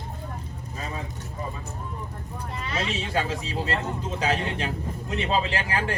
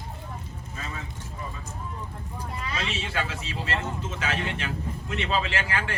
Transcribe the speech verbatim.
มามันพ่อมาวันนี้อยู่สังกะสีผมเห็นตุ๊กตาอยู่เห็นยังวันนี้พ่อไปเรียนงานได้